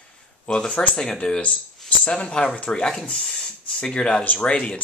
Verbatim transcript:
Well, the first thing I do is seven pi over three. I can f figure it out as radians.